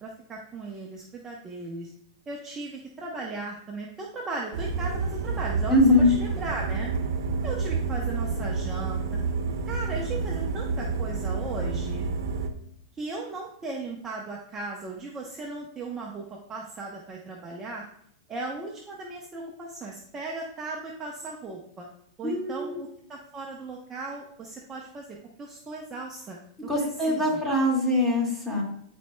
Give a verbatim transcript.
para ficar com eles, cuidar deles. Eu tive que trabalhar também, porque eu trabalho, eu tô em casa, mas eu trabalho, olha só pra te lembrar, né? Eu tive que fazer nossa janta. Cara, eu tive que fazer tanta coisa hoje, que eu não ter limpado a casa, ou de você não ter uma roupa passada para ir trabalhar, é a última das minhas preocupações. Pega a tábua e passa a roupa. Ou então, o que está fora do local, você pode fazer, porque eu estou exausta. Eu Gostei preciso. da frase essa.